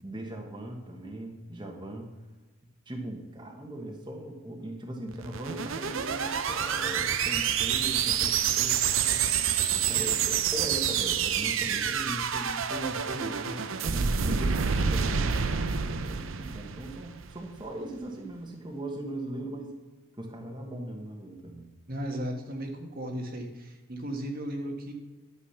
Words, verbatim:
Djavan também, Djavan. Tipo, caramba, é só. E tipo assim, Djavan. São só esses assim mesmo assim que eu gosto de brasileiro, mas que os caras eram bons mesmo na letra. Não, exato, também concordo isso aí. Inclusive, eu lembro que